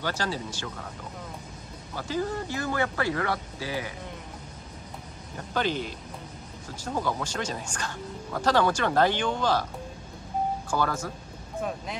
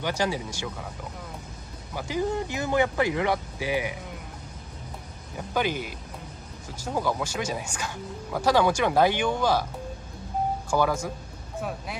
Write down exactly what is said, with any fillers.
動画チャンネルにしようかなと、うん、まあ、っていう理由もやっぱりいろいろあって、うん、やっぱり、うん、そっちの方が面白いじゃないですかまあただもちろん内容は変わらず、そうね、